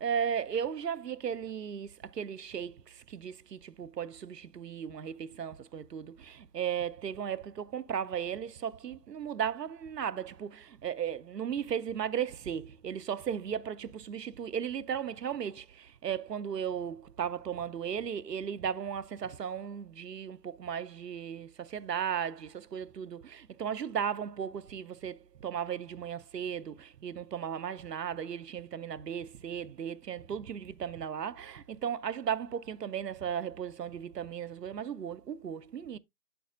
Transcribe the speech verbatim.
É, eu já vi aqueles, aqueles shakes que diz que, tipo, pode substituir uma refeição, essas coisas tudo. É, teve uma época que eu comprava eles, só que não mudava nada, tipo, é, é, não me fez emagrecer. Ele só servia pra, tipo, substituir. Ele literalmente, realmente, é, quando eu tava tomando ele, ele dava uma sensação de um pouco mais de saciedade, essas coisas tudo. Então ajudava um pouco se você tomava ele de manhã cedo e não tomava mais nada, e ele tinha vitamina B, C, D, tinha todo tipo de vitamina lá, então ajudava um pouquinho também nessa reposição de vitaminas, essas coisas, mas o gosto, o gosto, menino.